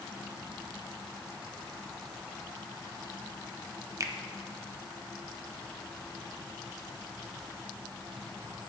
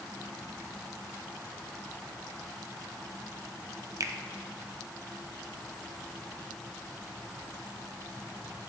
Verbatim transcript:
(no speech)